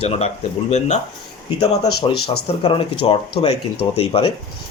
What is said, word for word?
যেন ডাকতে ভুলবেন না। পিতামাতার শরীর স্বাস্থ্যের কারণে কিছু অর্থ ব্যয় কিন্তু হতেই পারে।